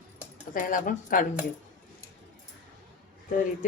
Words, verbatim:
आता याला आपण काढून घेऊ. तर इथे